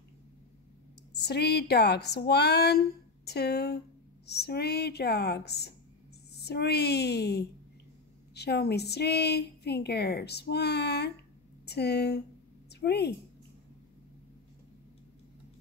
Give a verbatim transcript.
Three dogs. One, two, three dogs. Three. Show me three fingers. One, two, three.